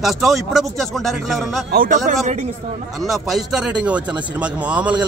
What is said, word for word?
కష్టం. ఇప్పుడే బుక్ చేసుకోండి డైరెక్ట్ అన్న. ఫైవ్ స్టార్ రేటింగ్ ఇవ్వచ్చు అన్న సినిమాకి మామూలుగా.